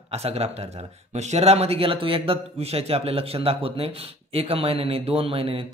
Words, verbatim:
असा ग्राफ तयार झाला। मग शरीरामध्ये गेला तो एकदा विषाचे आपले लक्षण दाखवत नाही, एका महिन्याने, दोन महिन्याने,